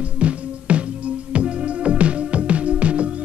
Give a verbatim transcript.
(no speech)